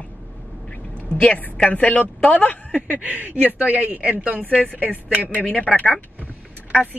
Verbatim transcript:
Yes, cancelo todo y estoy ahí. Entonces, este, me vine para acá. Así